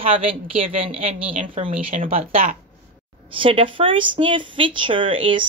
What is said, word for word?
haven't given any information about that. So the first new feature is